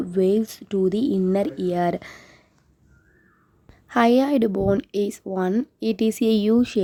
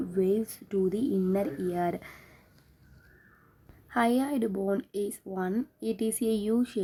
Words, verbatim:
waves to the inner ear. Hyoid bone is one. It is a U-shaped